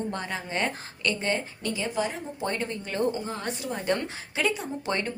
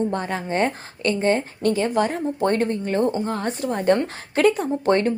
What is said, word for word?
வராங்க. எங்க நீங்கள் வராமல் போயிடுவீங்களோ, உங்கள் ஆசீர்வாதம் கிடைக்காம போயிடும்